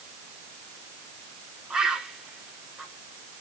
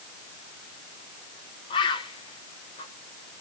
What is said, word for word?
(no speech)